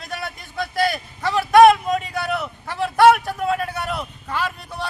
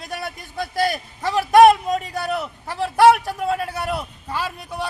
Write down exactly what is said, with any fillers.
తీసుకొస్తే ఖబర్దార్ మోడీ గారు, ఖబర్దార్ చంద్రబాబు నాయుడు గారు, కార్మిక